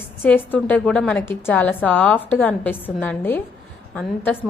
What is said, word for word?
చేస్తుంటే కూడా మనకి చాలా సాఫ్ట్గా అనిపిస్తుందండి. అంత స్మూత్